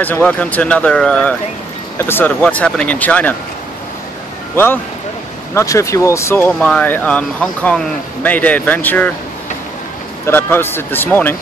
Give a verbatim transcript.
And welcome to another uh, episode of What's Happening in China. Well, not sure if you all saw my um, Hong Kong May Day adventure that I posted this morning.